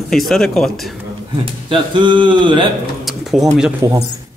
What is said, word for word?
있어야 될 것 같아. 자, 둘, 랩. 보험이죠, 보험.